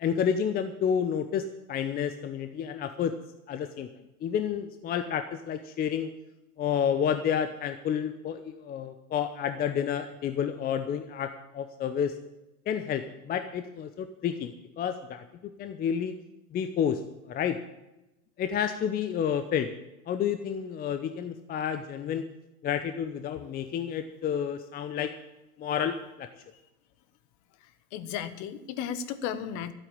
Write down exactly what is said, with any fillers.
Encouraging them to notice kindness, community, and efforts at the same time. Even small practice like sharing uh, what they are thankful for, uh, for at the dinner table or doing act of service can help. But it's also tricky because gratitude can really be forced, right? It has to be uh, felt. How do you think uh, we can inspire genuine gratitude without making it uh, sound like moral lecture? Exactly. It has to come naturally.